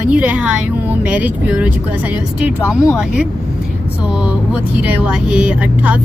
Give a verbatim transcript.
वञी रहिया आहियूं मैरिज ब्यूरो जेको असांजो स्टेट ड्रामो आहे सो उहो थी रहियो आहे अठावीह